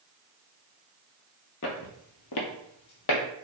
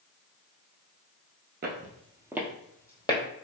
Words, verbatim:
(no speech)